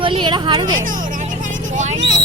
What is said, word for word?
বলি এরা হারবে।